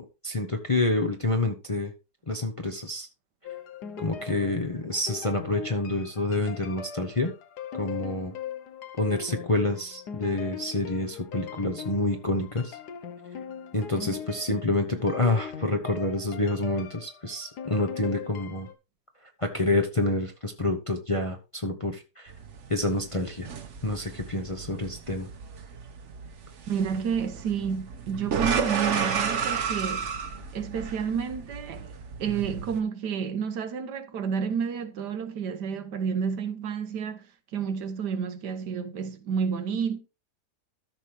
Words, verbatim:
Siento que últimamente las empresas como que se están aprovechando eso de vender nostalgia, como poner secuelas de series o películas muy icónicas. Y entonces, pues simplemente por, ah, por recordar esos viejos momentos, pues uno tiende como a querer tener los productos ya solo por esa nostalgia. No sé qué piensas sobre ese tema. Mira que sí, yo considero porque especialmente eh, como que nos hacen recordar en medio de todo lo que ya se ha ido perdiendo esa infancia que muchos tuvimos que ha sido pues muy bonita